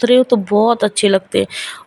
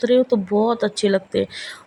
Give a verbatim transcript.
उतरे हो तो बहुत अच्छे लगते हैं।